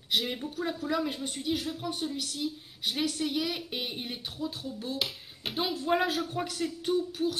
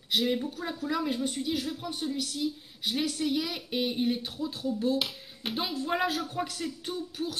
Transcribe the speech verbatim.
J'aimais beaucoup la couleur, mais je me suis dit, je vais prendre celui-ci. Je l'ai essayé et il est trop trop beau. Donc voilà, je crois que c'est tout pour